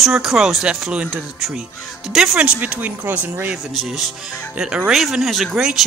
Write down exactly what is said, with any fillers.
were crows that flew into the tree. The difference between crows and ravens is that a raven has a great